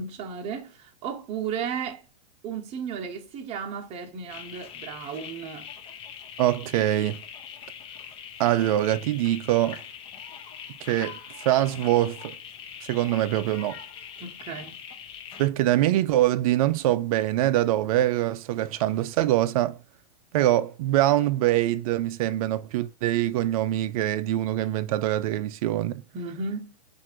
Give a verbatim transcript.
oppure un signore che si chiama Ferdinand Braun. Ok, allora ti dico che Farnsworth secondo me proprio no, Ok. perché dai miei ricordi non so bene da dove sto cacciando sta cosa, però Brown Braid mi sembrano più dei cognomi che di uno che ha inventato la televisione. Mhm.